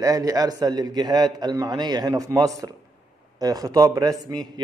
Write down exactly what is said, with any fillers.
الأهلي أرسل للجهات المعنية هنا في مصر خطاب رسمي